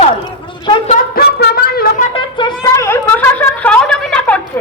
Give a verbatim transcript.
সেই তথ্য প্রমাণ লোপাটের চেষ্টায় এই প্রশাসন সহযোগিতা করছে।